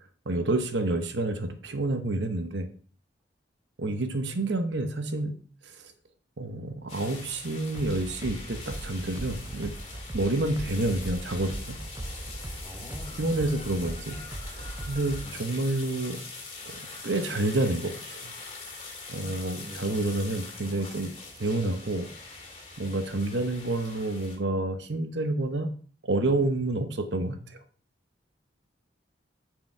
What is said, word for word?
어 여덟 시간 열 시간을 자도 피곤하고 이랬는데 어 이게 좀 신기한 게 사실 어 아홉 시 열 시 이때 딱 잠들면 왜 머리만 대면 그냥 자거든요. 피곤해서 그런 건지. 근데 정말로 꽤 잘 자는 거. 어 자고 일어나면 굉장히 좀 개운하고 뭔가 잠자는 걸로 뭔가 힘들거나 어려움은 없었던 것 같아요.